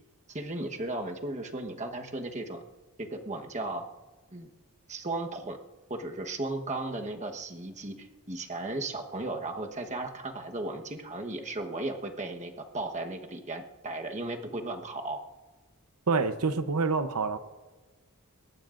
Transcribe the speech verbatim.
其实你知道吗？就是说你刚才说的这种，这个我们叫嗯双桶或者是双缸的那个洗衣机，以前小朋友然后在家看孩子，我们经常也是，我也会被那个抱在那个里边待着，因为不会乱跑。对，就是不会乱跑了。